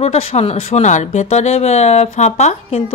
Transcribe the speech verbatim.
পুরোটা সোনার, ভেতরে ফাঁপা কিন্তু